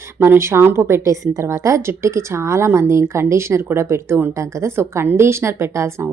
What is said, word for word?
మనం షాంపూ పెట్టేసిన తర్వాత జుట్టుకి చాలామంది కండిషనర్ కూడా పెడుతూ ఉంటాం కదా. సో కండిషనర్ పెట్టాల్సిన